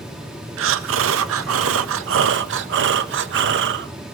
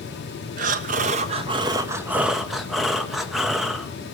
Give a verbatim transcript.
(no speech)